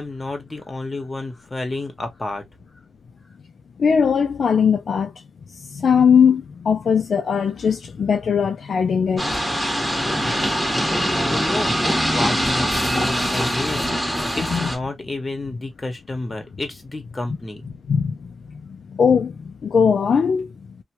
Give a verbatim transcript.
I'm not the only one falling apart. We're all falling apart. Some of us are just better at hiding it. You know what makes me angriest? It's not even the customer, it's the company. Oh, go on.